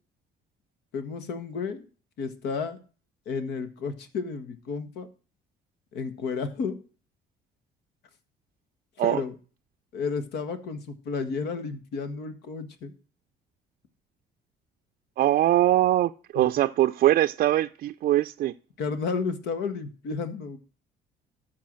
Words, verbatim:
Vemos a un güey que está en el coche de mi compa, encuerado, Oh, pero, pero estaba con su playera limpiando el coche. oh, o sea, por fuera estaba el tipo este. Carnal lo estaba limpiando.